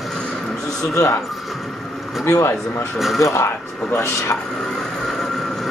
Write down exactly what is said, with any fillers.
你是是不是啊？没有啊，怎么说没有啊？不给我下。